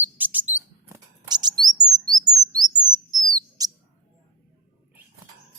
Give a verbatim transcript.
(no speech)